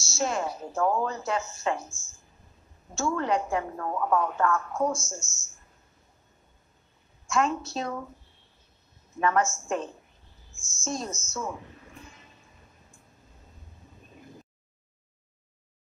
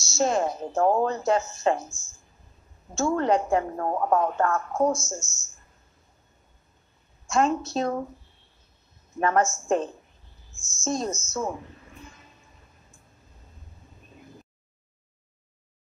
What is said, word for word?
share with all their friends. Do let them know about our courses. Thank you. Namaste. See you soon.